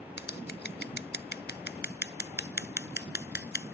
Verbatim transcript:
(no speech)